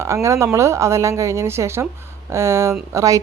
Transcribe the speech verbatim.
അങ്ങനെ നമ്മൾ അതെല്ലാം കഴിഞ്ഞതിന് ശേഷം റൈറ്റ്